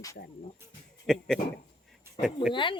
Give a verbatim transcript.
กันเนาะเหมือน